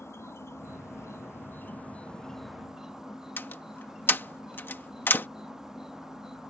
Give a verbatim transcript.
(no speech)